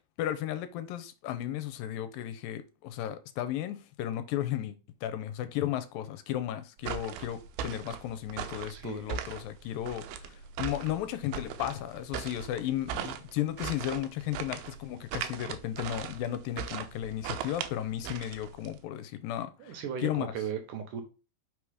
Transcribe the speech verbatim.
Pero al final de cuentas, a mí me sucedió que dije, o sea, está bien, pero no quiero limitarme. O sea, quiero más cosas, quiero más, quiero, quiero tener más conocimiento de esto, del Sí, otro. O sea, quiero. mo- No a mucha gente le pasa, eso sí, o sea, y, y siéndote sincero, mucha gente en arte es como que casi de repente no, ya no tiene como que la iniciativa, pero a mí sí me dio como por decir, no, sí, vaya, quiero como más. que, como que